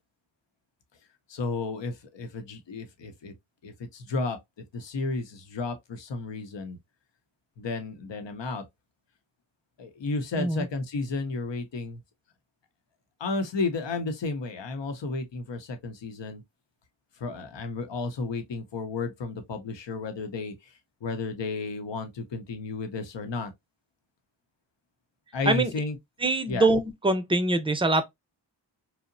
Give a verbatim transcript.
So if if it j- if if it if it's dropped, if the series is dropped for some reason, then then I'm out. Uh, You said Mm-hmm. second season. You're waiting. Honestly, the, I'm the same way. I'm also waiting for a second season. For uh, I'm re- also waiting for word from the publisher whether they whether they want to continue with this or not. I I mean, if think, they yeah. don't continue this, a lot